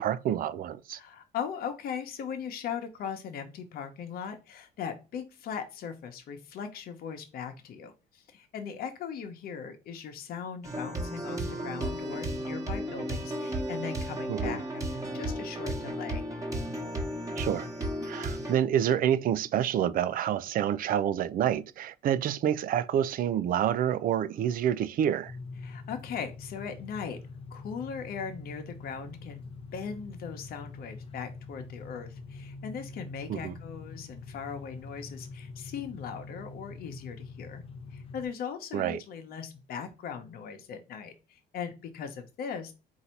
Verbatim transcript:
parking lot once. Oh, okay. So when you shout across an empty parking lot, that big flat surface reflects your voice back to you. And the echo you hear is your sound bouncing off the ground or nearby buildings and then coming Hmm, back after just a short delay. sure. Then, is there anything special about how sound travels at night that just makes echoes seem louder or easier to hear? Okay, so at night, cooler air near the ground can bend those sound waves back toward the earth, and this can make Hmm. echoes and faraway noises seem louder or easier to hear. Now, there's also Right. usually less background noise at night, and because of this,